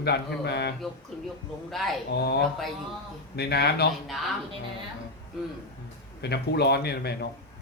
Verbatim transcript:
ดันขึ้นมายกขึ้นยกลงได้เราไปอยู่ในน้ำเนาะในน้ำในน้ำเป็นน้ำพุร้อนเนี่ยแม่เนาะ